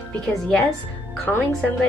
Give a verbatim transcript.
Because yes, calling somebody